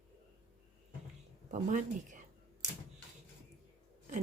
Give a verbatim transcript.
ประมาณนี้ค่ะ